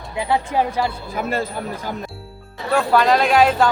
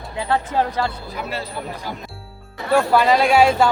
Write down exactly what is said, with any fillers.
দেখাচ্ছি আরো চার সামনে সামনে সামনে তো ফাইনালে গাইস